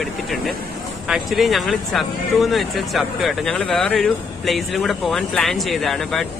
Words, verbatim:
എടുത്തിട്ടുണ്ട്. ആക്ച്വലി ഞങ്ങൾ ചത്തു എന്ന് വെച്ചാൽ ചത്തു കേട്ടോ. ഞങ്ങൾ വേറൊരു പ്ലേസിലും കൂടെ പോകാൻ പ്ലാൻ ചെയ്തതാണ്. ബട്ട്